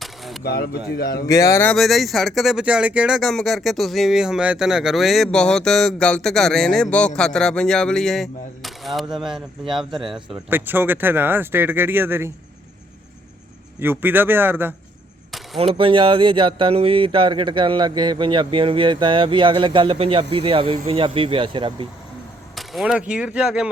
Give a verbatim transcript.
ਗਿਆਰਾਂ ਵਜੇ ਦਾ ਜੀ ਸੜਕ ਦੇ ਵਿਚਾਲੇ ਕਿਹੜਾ ਕੰਮ ਕਰਕੇ ਤੁਸੀਂ ਵੀ ਹਮਾਇਤ ਨਾ ਕਰੋ। ਇਹ ਬਹੁਤ ਗਲਤ ਕਰ ਰਹੇ ਨੇ, ਬਹੁਤ ਖਤਰਾ ਪੰਜਾਬ ਲਈ। ਇਹ ਪੰਜਾਬ ਦਾ ਮੈਂ ਪੰਜਾਬ ਦਾ ਰਹਿਣਾ। ਪਿੱਛੋਂ ਕਿੱਥੇ ਦਾ? ਸਟੇਟ ਕਿਹੜੀ ਆ ਤੇਰੀ? ਯੂਪੀ ਦਾ, ਬਿਹਾਰ ਦਾ? ਹੁਣ ਪੰਜਾਬ ਦੀਆਂ ਜਾਤਾਂ ਨੂੰ ਵੀ ਟਾਰਗੇਟ ਕਰਨ ਲੱਗ ਗਏ, ਪੰਜਾਬੀਆਂ ਨੂੰ ਵੀ। ਤਾਂ ਵੀ ਅਗਲੇ ਗੱਲ ਪੰਜਾਬੀ ਤੇ ਆਵੇ ਵੀ ਪੰਜਾਬੀ ਪਿਆ ਸ਼ਰਾਬੀ। ਹੁਣ ਅਖੀਰ 'ਚ ਆ ਕੇ